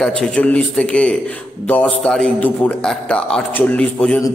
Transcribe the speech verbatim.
ছেচল্লিশ থেকে দশ তারিখ দুপুর একটা আটচল্লিশ পর্যন্ত